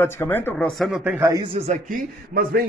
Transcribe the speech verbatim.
praticamente, o Rossano tem raízes aqui, mas vem